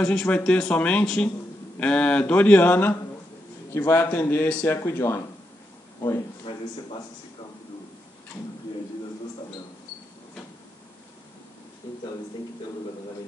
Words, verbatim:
A gente vai ter somente é, Doriana, que vai atender esse EquiJoin. Oi. Mas aí você passa esse campo do I A D das duas tabelas. Então, eles têm que ter o número das